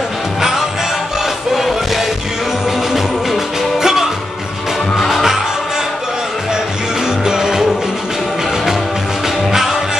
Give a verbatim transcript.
I'll never forget you. Come on. I'll never let you go. I'll